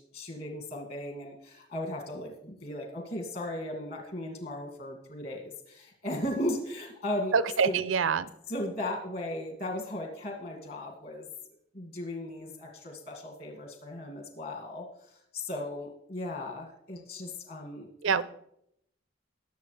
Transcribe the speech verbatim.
shooting something, and I would have to like be like, okay, sorry, I'm not coming in tomorrow for three days. And um, Okay, so yeah. so that way, that was how I kept my job, was doing these extra special favors for him as well. So yeah, it's just um Yeah.